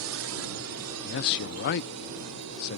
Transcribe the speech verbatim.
Yes, you're right, said